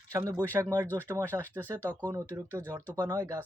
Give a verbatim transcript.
সামনে বৈশাখ মাস জ্যৈষ্ঠ মাস আসতেছে, তখন অতিরিক্ত ঝড় তুফান হয়, গাছ